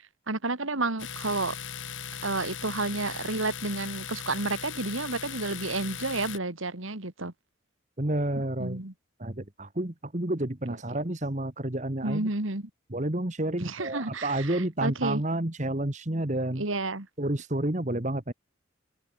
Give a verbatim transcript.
Anak-anak kan emang kalau, eee, itu halnya relate dengan kesukaan mereka, jadinya mereka juga lebih enjoy ya belajarnya gitu. Bener. Mhm. Nah, jadi aku aku juga jadi penasaran nih sama kerjaannya Mmm, Aing. mhm mhm. Boleh dong sharing kayak apa aja nih Oke. tantangan, challenge-nya dan Iya. story-story-nya boleh banget, Aing.